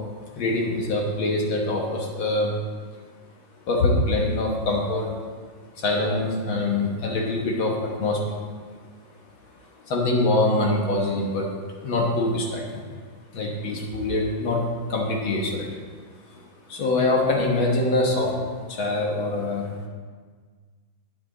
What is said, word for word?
creating is a place that offers the perfect blend of comfort, silence, and a little bit of atmosphere. Something warm and cozy, but not too distracting, like peaceful yet not completely isolated. So I often imagine a soft chair or a